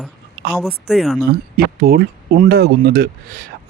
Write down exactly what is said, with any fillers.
അവസ്ഥയാണ് ഇപ്പോൾ ഉണ്ടാകുന്നത്.